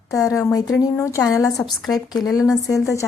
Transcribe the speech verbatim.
तर मैत्रिणींनो, चॅनलला सबस्क्राईब केलेलं नसेल तर